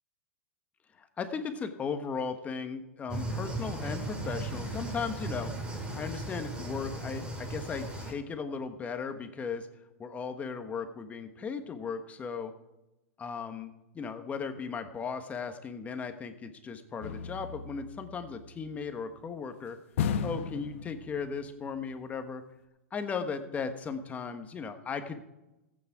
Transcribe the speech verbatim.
I think it's an overall thing, um, personal and professional. Sometimes, you know, I understand it's work. I, I guess I take it a little better because we're all there to work. We're being paid to work. So, um, you know, whether it be my boss asking, then I think it's just part of the job. But when it's sometimes a teammate or a coworker, oh, can you take care of this for me or whatever? I know that that sometimes, you know, I could